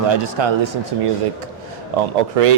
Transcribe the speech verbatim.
I just kind of listen to music um, or create